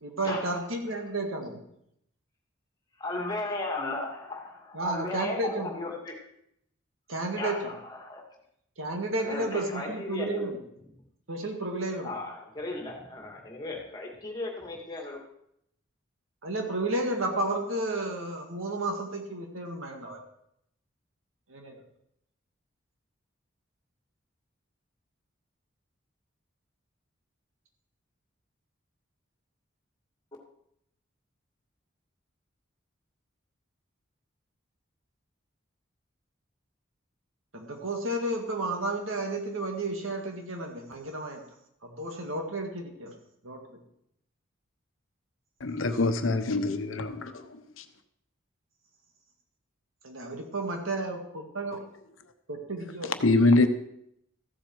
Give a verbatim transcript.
ഇപ്പൊ Turkey candidate ആണ്. Albania അല്ല. കാൻഡിഡേറ്റ് കാൻഡിഡേറ്റ് കാൻഡിഡേറ്റിന്റെ സ്പെഷ്യൽ പ്രിവിലേജ് അല്ല, പ്രിവിലേജ് ഉണ്ട്. അപ്പൊ അവർക്ക് മൂന്ന് മാസത്തേക്ക് വിസയൊന്നും വേണ്ടവ. പെന്തക്കോസ്തുകാര് ഇപ്പൊ മാതാവിന്റെ കാര്യത്തിൽ വലിയ വിഷയമായിട്ട് ഇരിക്കണല്ലേ, ഭയങ്കരമായിട്ട് സന്തോഷം. ലോട്ടറി അടിച്ചിരിക്കുകയാണ്. ലോട്ടറി അല്ല, അവരിപ്പോ മറ്റേ പുസ്തകം പെട്ടിരിക്കും.